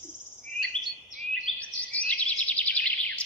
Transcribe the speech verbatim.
(no speech)